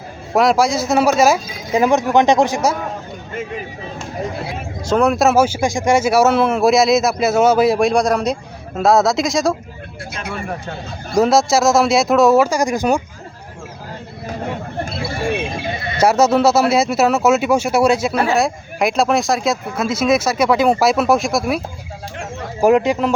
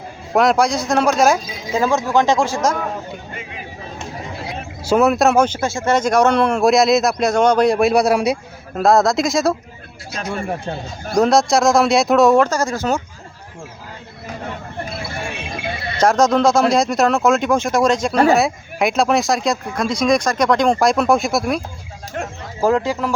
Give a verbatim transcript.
कोणाला पाहिजे असेल तर नंबर दिला आहे, त्या नंबर तुम्ही कॉन्टॅक्ट करू शकता. समोर मित्रांनो पाहू शकता शेतकऱ्याचे गावरान गोरे आले आहेत आपल्या जवळ बैल बैल बाजारामध्ये. दा दाती कशी आहे तो? दोन दात चार दात दोन दात चार दातामध्ये आहे. थोडं ओढता का तिकडे समोर? चार दात दोन दातामध्ये आहेत मित्रांनो. क्वालिटी पाहू शकता गोऱ्याची एक नंबर आहे. हाईटला पण एक सारख्या, खांदी शिंग एक सारख्या, पाठी पाय पण पाहू शकता तुम्ही. क्वालिटी एक नंबर.